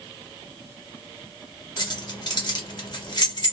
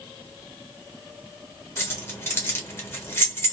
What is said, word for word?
(no speech)